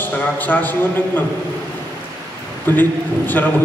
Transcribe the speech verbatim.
Setengah sasi untuk mem. Beli secara